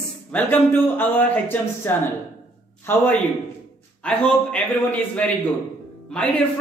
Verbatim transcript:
Welcome to our H M's channel. How are you? I hope everyone is very good. My dear friends,